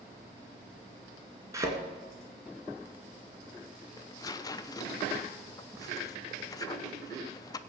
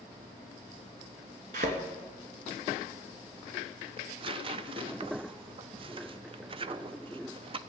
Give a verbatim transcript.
(no speech)